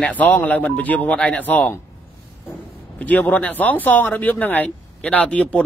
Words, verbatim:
nẹt song là mình phải chia một ai nẹt song phải chia một nẹt song song là biết năng ấy cái đào tiền